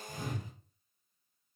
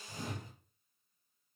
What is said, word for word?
(no speech)